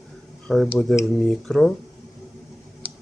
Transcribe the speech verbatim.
Хай буде в мікро.